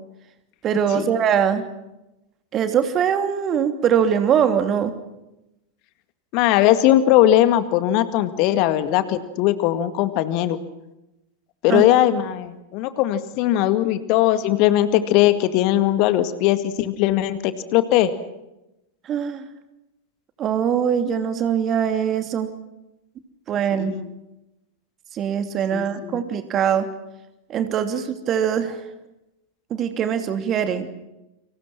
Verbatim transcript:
Pero, o Sí. sea, eso fue un problemón, ¿o no? Mae, había sido un problema por una tontera, ¿verdad? Que tuve con un compañero. Pero de Ajá. ahí, mae, uno como es inmaduro y todo, simplemente cree que tiene el mundo a los pies y simplemente exploté. Ay, yo no sabía eso. Bueno, Sí, sí, sí, suena sí. complicado. Entonces, usted, ¿di qué me sugiere?